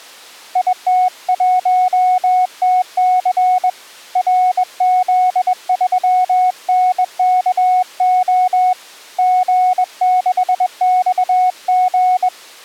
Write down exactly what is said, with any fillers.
(no speech)